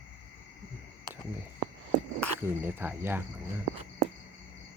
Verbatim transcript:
chẳng nàyคืนđểถ่ายยากนะ